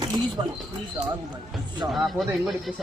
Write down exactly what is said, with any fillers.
please bye please ఆగు bye పోతే ఇంకోటి